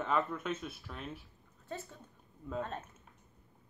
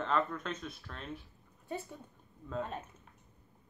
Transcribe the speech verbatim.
The aftertaste is strange. It tastes good. But I like it.